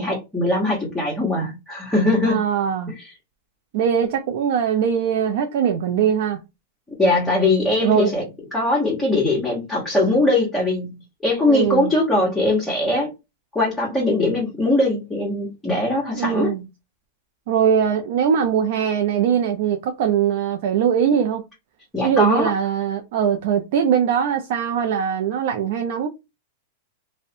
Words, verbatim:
hai mười lăm hai mươi ngày không à. À, đi chắc cũng đi hết các điểm cần đi ha. Dạ, tại vì em rồi. Thì sẽ có những cái địa điểm em thật sự muốn đi, tại vì em có nghiên ừ. cứu trước rồi thì em sẽ quan tâm tới những điểm em muốn đi thì em để đó thật sẵn. Ừ. Rồi nếu mà mùa hè này đi này thì có cần phải lưu ý gì không? Dạ ví dụ có. Như là ở thời tiết bên đó là sao, hay là nó lạnh hay nóng?